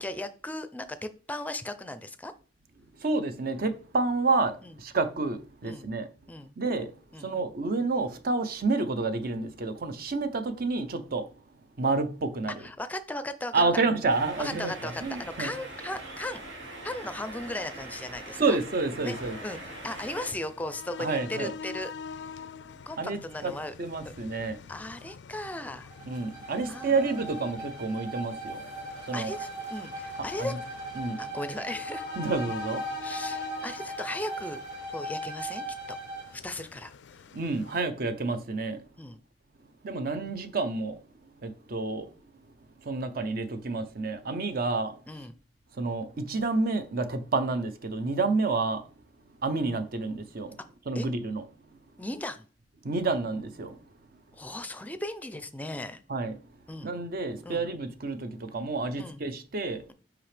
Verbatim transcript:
じゃあ焼く、なんか鉄板は四角なんですか？そうですね、鉄板は四角ですね。うんうんで、うんその上の蓋を閉めることができるんですけど、この閉めた時にちょっと丸っぽくなる。わかったわかったわかあ、わった。かりました。わかったわかったわかった。あの、缶、缶、缶、缶の半分ぐらいな感じじゃないですそうか。です、そうです、そうでね。す、そうでうん。す。あ、ありますよ、こう、ストコに売っはい、てる売っはい。てる。コンあパクれトな使のは、ってますね。あれか。うん。あれスペアリブとかも結構向いてますよ。そあれだ、の、うん。あ、あれだ、あの、うん。あ、ごめんなさい。どうぞどうぞ。あれだと早くこう焼けませんきっと。蓋するから。うん、早く焼けますね。うん。でも何時間も、えっと、その中に入れときますね。網が、うん。そのいち段目が鉄板なんですけど、に段目は網になってるんですよ。あ、そのグえ、リルの。に段に段なんですよ。ああ、それ便利ですね。はい。うなん。んで、スペアうん。リブ作る時とかも味付うん。けして、